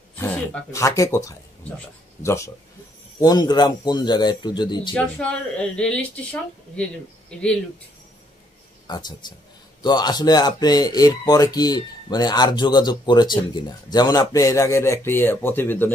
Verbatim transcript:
হ্যাঁ থাকে কোথায়? যশোর কোন গ্রাম কোন জায়গায় একটু যদি Jessore rail station rail root. আচ্ছা আচ্ছা, তো আসলে আপনি এরপরে কি মানে আর যোগাযোগ করেছেন কিনা? যেমন আপনি এর আগের একটি প্রতিবেদনে